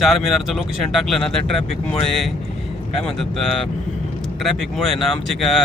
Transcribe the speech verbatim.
चार मिनारचं लोकेशन टाकलं ना, त्या ट्रॅफिकमुळे काय म्हणतात ट्रॅफिकमुळे ना आमचे का